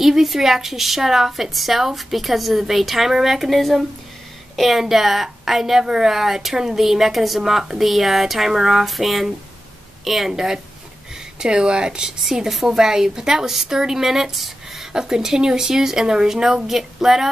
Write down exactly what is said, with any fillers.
E V three actually shut off itself because of a timer mechanism, and uh, I never uh, turned the mechanism off, the uh, timer off, and and uh, to uh, see the full value. But that was thirty minutes of continuous use, and there was no get let up.